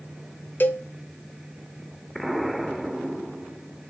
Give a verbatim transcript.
(no speech)